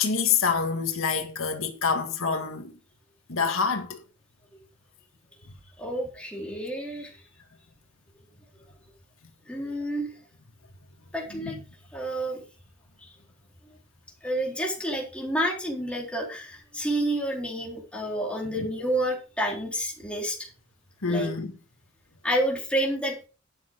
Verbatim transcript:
actually sounds like uh, they come from the heart. Okay. Mm, but like uh, uh, just like imagine like uh, seeing your name uh, on the New York Times list. Like I would frame that